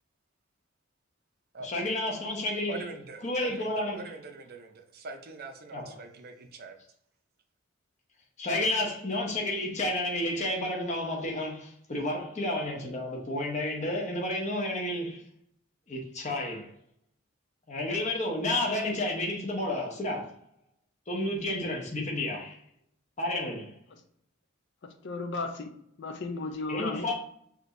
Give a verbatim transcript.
Struggle small struggle സ്ട്രൈക്കിൽ non സ്ട്രൈക്കിൽ ഇച്ചായത് സ്ട്രൈക്കിൽ നോൺ സ്ട്രൈക്കിൽ ഇച്ചായതാണെങ്കിൽ ഇച്ചായ പറഞ്ഞിട്ടുണ്ടാവും അദ്ദേഹം ഒരു വർക്കിലാവാൻ ചാൻസ് ഉണ്ടാവും പോയിന്റ് ആയിട്ട് എന്ന് പറയുന്നു. അങ്ങനെയാണെങ്കിൽ ഇച്ചായ അങ്ങനെ വരുന്നു അതാണ് ഇച്ചായ മെരിറ്റ് ദ ബോളർ സിരാജ് തൊണ്ണൂറ്റിയഞ്ച് റൺസ് ഡിഫെൻഡ് ചെയ്യാം. ആരാണ് ഫസ്റ്റ് ഓവർ ബാസി ബാസി മോജി